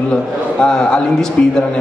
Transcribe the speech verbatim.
all'indie speedrun